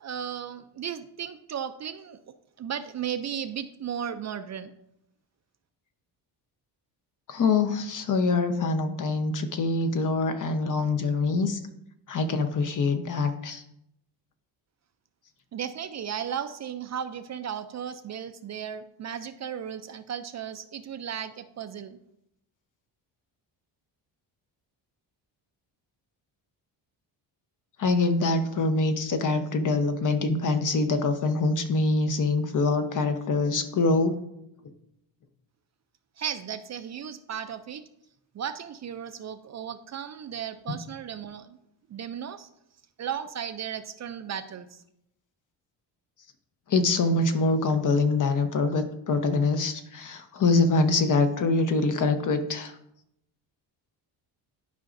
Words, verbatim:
Um, this thing talking, but maybe a bit more modern. Oh, so you're a fan of the intricate lore and long journeys. I can appreciate that. Definitely, I love seeing how different authors build their magical worlds and cultures. It would like a puzzle. I get that for me it's the character development in fantasy that often hooks me, seeing flawed characters grow. Yes, that's a huge part of it. Watching heroes work, overcome their personal demo- demons alongside their external battles. It's so much more compelling than a perfect protagonist who is a fantasy character you really connect with.